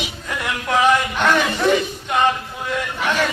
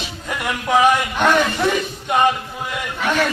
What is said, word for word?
হেলেম পাড়ায় কানপুরে